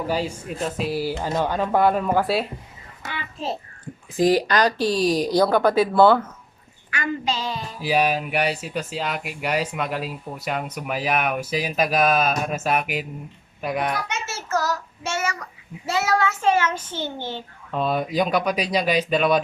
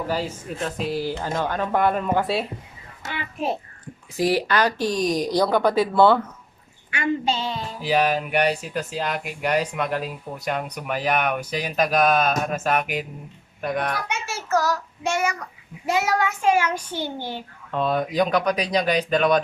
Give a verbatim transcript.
Guys, ito si ano, anong pangalan mo kasi? Aki. Si Aki, yung kapatid mo? Amber. Yan guys, ito si Aki guys, magaling po siyang sumayaw. Siya yung taga ano sa akin, taga kapatid ko, dalawa dalawa silang singit. Oh, yung kapatid niya guys, dalawa